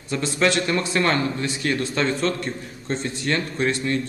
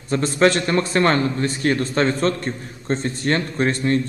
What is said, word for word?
Забезпечити максимально близький до ста відсотків коефіцієнт корисної дії.